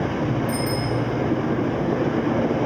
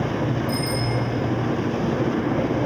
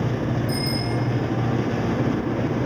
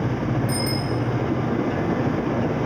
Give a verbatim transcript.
(no speech)